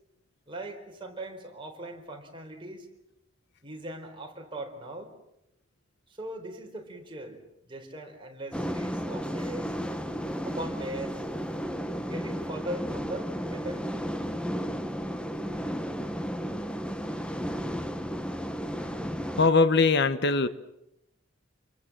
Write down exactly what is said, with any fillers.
Like sometimes offline functionalities is an afterthought now. So this is the future, just an endless series of layers upon layers, getting further further better. Probably until